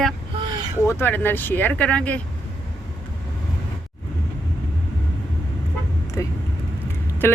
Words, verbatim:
ਉਹ ਤੁਹਾਡੇ ਨਾਲ ਸ਼ੇਅਰ ਕਰਾਂਗੇ। ਤੇ